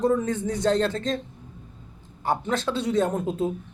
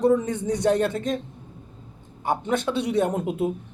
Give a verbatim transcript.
করুন নিজ নিজ জায়গা থেকে। আপনার সাথে যদি এমন হতো